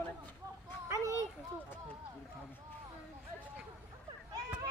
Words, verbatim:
Anh đi.